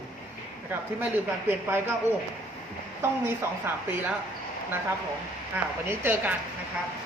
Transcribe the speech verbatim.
นะครับที่ไม่ลืมกันเปลี่ยนไปก็โอ้ต้องมี สองถึงสาม ปีแล้วนะครับผมอ่าวันนี้เจอกันนะครับ